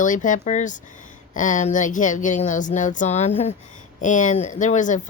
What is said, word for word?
chili peppers um, that I kept getting those notes on. And there was a